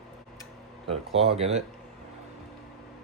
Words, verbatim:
Got a clog in it.